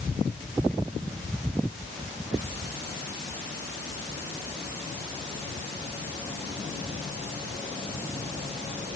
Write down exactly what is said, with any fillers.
(no speech)